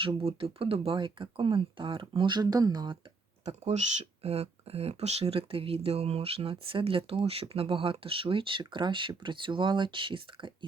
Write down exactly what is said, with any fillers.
може бути вподобайка, коментар, може донат. Також поширити відео можна. Це для того, щоб набагато швидше, краще працювала чистка.